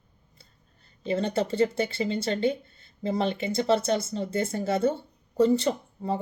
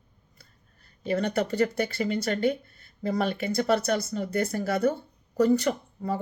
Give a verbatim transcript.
ఏమైనా తప్పు చెప్తే క్షమించండి, మిమ్మల్ని కించపరచాల్సిన ఉద్దేశం కాదు. కొంచెం మగ